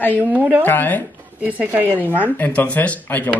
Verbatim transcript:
Hay un muro cae y se cae el imán. Entonces hay que volver.